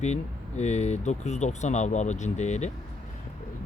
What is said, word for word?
bin dokuz yüz doksan avro aracın değeri.